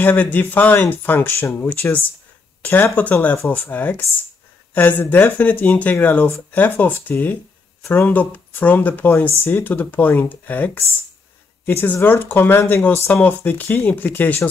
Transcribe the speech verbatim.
have a defined function, which is capital F of x, as the definite integral of f of t from the, from the point C to the point x. It is worth commenting on some of the key implications